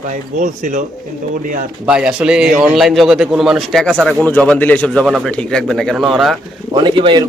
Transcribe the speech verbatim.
ভাই বলছিল কিন্তু উনি আর ভাই আসলে এই অনলাইন জগতে কোনো মানুষ টাকা ছাড়া কোনো জবান দিলে এসব জবান আপনি ঠিক রাখবেন না, কেননা ওরা অনেকেই ভাই